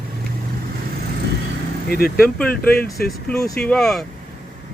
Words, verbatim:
இது temple trails எக்ஸ்க்ளூசிவாக